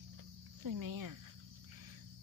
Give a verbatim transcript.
สวยไหมอ่ะ